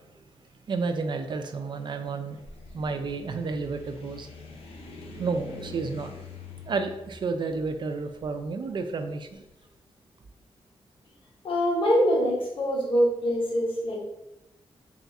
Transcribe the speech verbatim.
Imagine I'll tell someone I'm on my way and the elevator goes, no, she's not. I'll show the elevator for you know defamation. Uh, mine will expose workplaces like